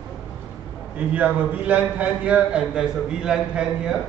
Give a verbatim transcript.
If you have a V LAN ten here and there's a V LAN ten here,